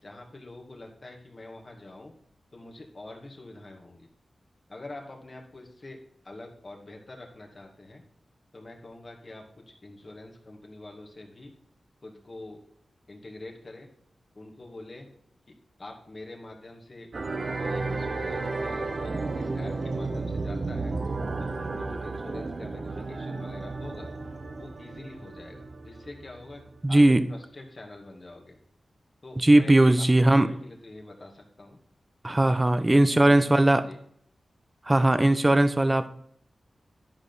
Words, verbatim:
जहाँ पे लोगों को लगता है कि मैं वहाँ जाऊँ तो मुझे और भी सुविधाएं होंगी। अगर आप अपने आप को इससे अलग और बेहतर रखना चाहते हैं तो मैं कहूँगा कि आप कुछ इंश्योरेंस कंपनी वालों से भी खुद को इंटीग्रेट करें। उनको बोलें कि आप मेरे माध्यम से इस ऐप के माध्यम से जाता है तो इंश्योरेंस का वेरिफिकेशन वगैरह होगा वो इजीली हो जाएगा। इससे क्या होगा, जी आप एक ट्रस्टेड चैनल बन जाओगे। तो जी मैं पीयूष जी, अपने हम, बेटे के लिए तो यही बता सकता हूँ हाँ कि हाँ, ये इंश्योरेंस वाला, जी हाँ हाँ, इंश्योरेंस वाला आप